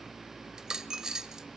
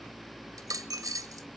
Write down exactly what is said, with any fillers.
(no speech)